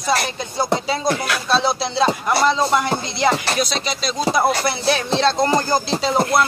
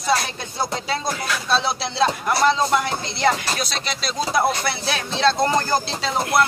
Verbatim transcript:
Sabes que lo que tengo tú nunca lo tendrás, jamás lo vas a envidiar. Yo sé que te gusta ofender, mira como yo a ti te lo voy a